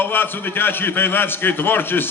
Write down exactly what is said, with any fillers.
Палацу дитячої та юнацької творчості